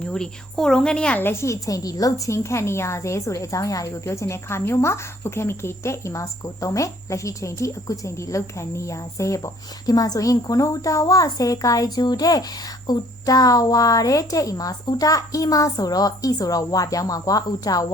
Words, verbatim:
မျိုးတွေဟိုတုန်းကတည်းကလက်ရှိအချိန်ထိလှုပ်ချင်းခံနေရသေးဆိုတဲ့အကြောင်းအရာတွေကိုပြောချင်တဲ့ခါမျိုးမှာ vocamicate imas ကိုသုံးမယ်လက်ရှိချိန်ထိအခုချိန်ထိလှုပ်ခံနေရသေးပေါ့ဒီမှာဆိုရင်この歌は世界中で歌われています歌いますဆိုတော့ い ဆိုတော့ wa ပြောင်းမှာကွာ歌